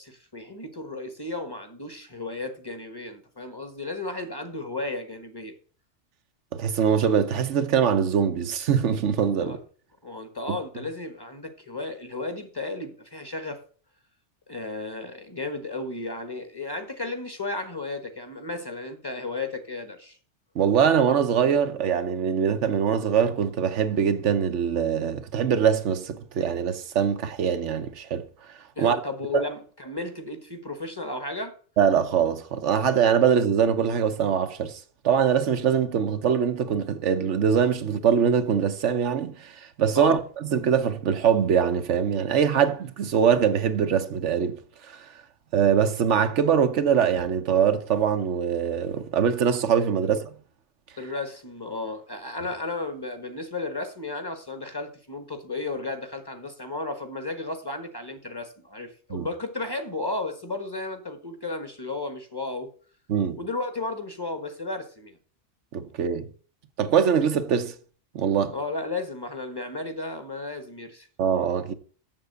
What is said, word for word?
في مهنته الرئيسيه وما عندوش هوايات جانبيه. انت فاهم قصدي؟ لازم الواحد يبقى عنده هوايه جانبيه. تحس ان هو شبه، تحس انت بتتكلم عن الزومبيز المنظر ده. هو هو انت اه انت لازم يبقى عندك هوايه. الهوايه دي بتهيألي يبقى فيها شغف آه، جامد قوي. يعني يعني انت كلمني شويه عن هواياتك. يعني مثلا انت هواياتك ايه يا درش؟ والله انا وانا صغير يعني، من بداية من وانا صغير كنت بحب جدا ال... كنت بحب الرسم، بس كنت يعني رسام كحيان يعني مش حلو. ومع آه، طب ولما كملت بقيت فيه بروفيشنال او حاجه؟ لا لا خالص خالص، انا حتى يعني بدرس ديزاين وكل حاجه، بس انا ما بعرفش ارسم. طبعا الرسم مش لازم تبقى متطلب ان انت تكون، الديزاين مش متطلب ان انت تكون رسام يعني. بس هو انا كنت اه. برسم كده في- بالحب يعني، فاهم يعني، اي حد صغير كان بيحب الرسم تقريبا. آه، بس مع الكبر وكده لا يعني اتغيرت طبعا، وقابلت ناس صحابي في المدرسه. الرسم اه. انا انا ب- بالنسبه للرسم يعني اصلا انا دخلت فنون تطبيقيه ورجعت دخلت هندسه عماره، فبمزاجي غصب عني اتعلمت الرسم. عارف ب- كنت بحبه اه، بس برضه زي ما انت بتقول كده مش اللي هو مش واو. امم. ودلوقتي برضه مش واو بس برسم يعني. اوكي. طب كويس انك لسه بترسم والله. اه لا لازم، ما احنا المعماري ده ما لازم يرسم. اه اكيد.